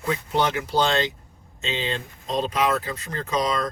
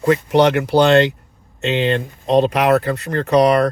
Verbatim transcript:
quick plug and play, and all the power comes from your car.